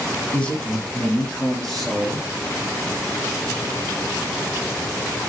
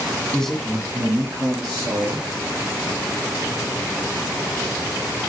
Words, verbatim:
Is it with many thorns sown?